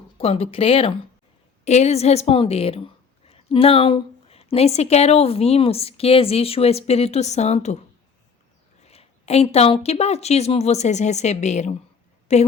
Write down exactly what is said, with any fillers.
Quando creram, eles responderam: não, nem sequer ouvimos que existe o Espírito Santo. Então, que batismo vocês receberam?